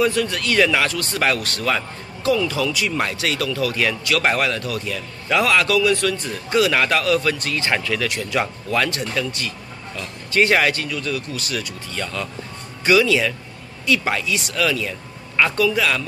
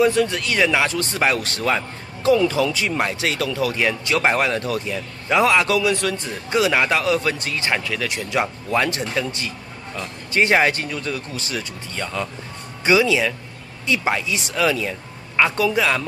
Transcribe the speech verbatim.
跟孙子一人拿出四百五十万，共同去买这一栋透天，九百万的透天。然后阿公跟孙子各拿到二分之一产权的权状，完成登记。啊，接下来进入这个故事的主题啊哈。隔年，一百一十二年，阿公跟阿嬷